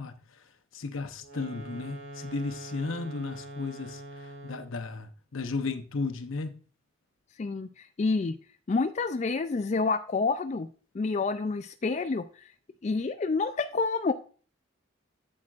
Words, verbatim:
se gastando, né? Se deliciando nas coisas da, da, da juventude, né? Sim, e muitas vezes eu acordo, me olho no espelho e não tem como.